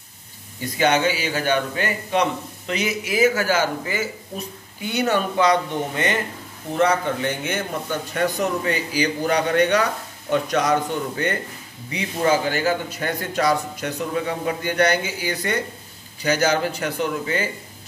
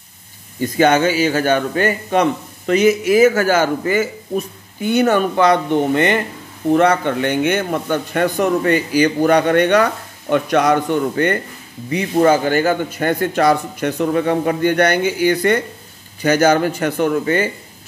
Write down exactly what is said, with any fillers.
इसके आगे एक हज़ार रुपये कम, तो ये एक हज़ार रुपये उस तीन अनुपात दो में पूरा कर लेंगे, मतलब छः सौ रुपये ए पूरा करेगा और चार सौ रुपये बी पूरा करेगा। तो छः से चार सौ छः सौ रुपये कम कर दिए जाएंगे ए से, छः हज़ार में छः सौ रुपये